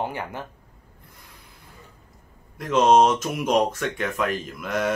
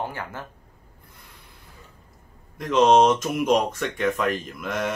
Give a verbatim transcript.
港人啦。呢個中國式嘅肺炎咧，